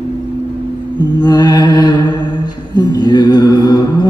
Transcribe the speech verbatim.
There's you.